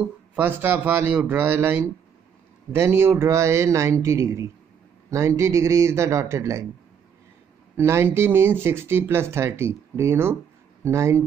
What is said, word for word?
first of all you draw a line, then you draw a ninety degree. ninety degree is the dotted line. ninety means sixty plus thirty. Do you know? ninety